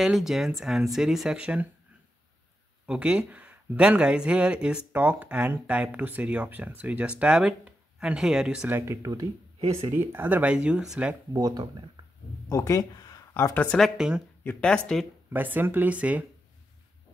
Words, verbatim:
intelligence and Siri section. Okay, then guys, here is talk and type to Siri option. So you just tab it and here you select it to the Hey Siri, otherwise you select both of them. Okay, after selecting, you test it by simply say